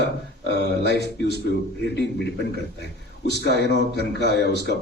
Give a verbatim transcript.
life की उस पर रेटिंग भी डिपेंड करता है, उसका यू नो तनख्वाह या उसका